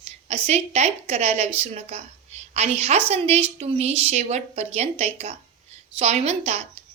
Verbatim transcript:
असे टाईप करायला विसरू नका आणि हा संदेश तुम्ही शेवटपर्यंत ऐका. स्वामी म्हणतात,